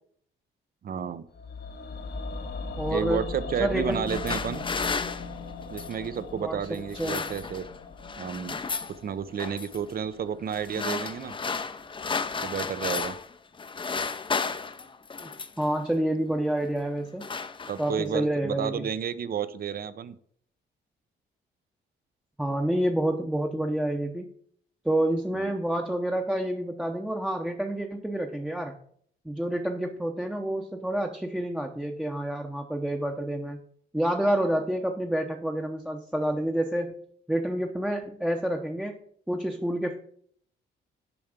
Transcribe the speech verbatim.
हाँ, एक और व्हाट्सएप सर चैट भी बना लेते हैं अपन, जिसमें कि सबको बता व्हाट्सएप देंगे कि चैट। ऐसे ऐसे हम कुछ ना कुछ लेने की सोच रहे हैं, तो सब अपना आइडिया दे देंगे ना, तो बेटर रहेगा। हाँ चलिए, ये भी बढ़िया आइडिया है वैसे, सबको काफी एक बार सही रहेगा बता ये तो भी। देंगे कि वॉच दे रहे हैं अपन। हाँ नहीं, ये बहुत बहुत बढ़िया है ये भी। तो इसमें वॉच वगैरह का ये भी बता देंगे, और हाँ रिटर्न गिफ्ट भी रखेंगे यार। जो रिटर्न गिफ्ट होते हैं ना, वो उससे थोड़ा अच्छी फीलिंग आती है कि हाँ यार वहाँ पर गए बर्थडे में, यादगार हो जाती है। एक अपनी बैठक वगैरह में सज- सजा देंगे जैसे। रिटर्न गिफ्ट में ऐसे रखेंगे, कुछ स्कूल के